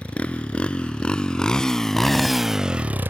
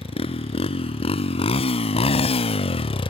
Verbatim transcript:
(no speech)